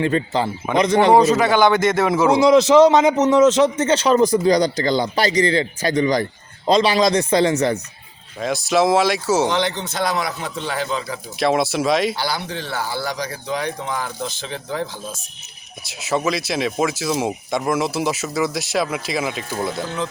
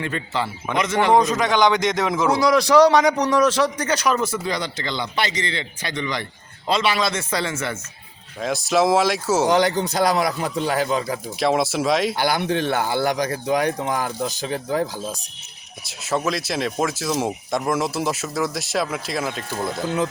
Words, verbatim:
Benefit পান। পনেরোশো টাকা লাভে দিয়ে দেবেন গরু? পনেরোশো মানে পনেরোশো থেকে সর্বোচ্চ দুই হাজার টাকা লাভ, পাইকারি রেট সাইদুল ভাই, অল বাংলাদেশ চ্যালেঞ্জ আজ। ভাই আসসালামু আলাইকুম। ওয়ালাইকুম সালাম ওয়া রাহমাতুল্লাহি ওয়া বারাকাতুহু। কেমন আছেন ভাই? আলহামদুলিল্লাহ, আল্লাহ পাকের দোয়ায়, তোমার দর্শকের দোয়ায় ভালো আছি। আচ্ছা, সকলেই চেনে পরিচিত মুখ, তারপর নতুন দর্শকদের উদ্দেশ্যে আপনার ঠিকানাটা একটু বলে দেন।